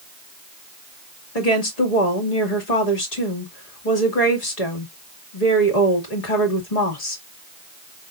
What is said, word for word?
Against the wall, near her father's tomb, was a gravestone, very old and covered with moss.